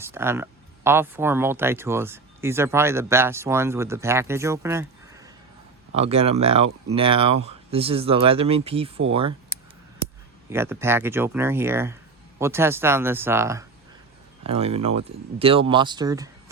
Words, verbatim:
On all four multi-tools. These are probably the best ones with the package opener. I'll get them out now. This is the Leatherman P four. You got the package opener here. We'll test on this, uh, I don't even know what, the dill mustard.